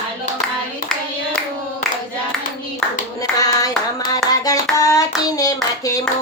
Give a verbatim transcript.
હાલો મારી સૈયરો ગજાનનની ધૂન. અમારા ગણપતિને માથે